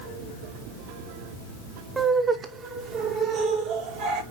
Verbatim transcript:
(no speech)